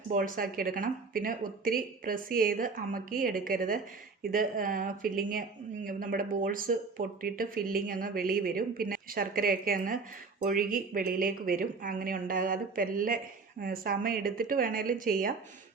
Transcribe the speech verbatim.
Balls ആക്കി എടുക്കണം. പിന്നെ ഒത്തിരി പ്രസ് ചെയ്ത് അമക്കി എടുക്കരുത്. ഇത് ഫില്ലിങ് നമ്മുടെ ബോൾസ് പൊട്ടിയിട്ട് ഫില്ലിങ് അങ്ങ് വെളിയിൽ വരും. പിന്നെ ശർക്കരയൊക്കെ അങ്ങ് ഒഴുകി വെളിയിലേക്ക് വരും. അങ്ങനെ ഉണ്ടാകാതെ പെല്ലെ സമയം എടുത്തിട്ട് വേണേലും ചെയ്യാം.